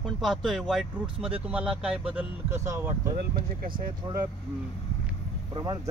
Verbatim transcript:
आपण पाहतोय white roots मध्ये तुम्हाला काय बदल कसा वाटतो? बदल म्हणजे कसं आहे, थोडं प्रमाण